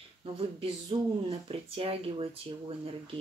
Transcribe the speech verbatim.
но вы безумно притягиваете его энергию.